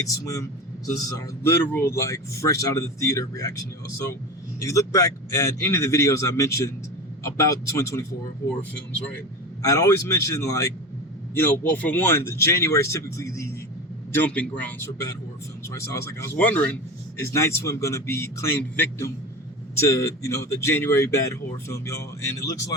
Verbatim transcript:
swim. So this is our literal, like, fresh out of the theater reaction, y'all. So if you look back at any of the videos I mentioned about twenty twenty-four horror films, right, I'd always mention, like, you know, well, for one, the January is typically the dumping grounds for bad horror films, right? So I was like, I was wondering, is Night Swim going to be claimed victim to, you know, the January bad horror film, y'all? And it looks like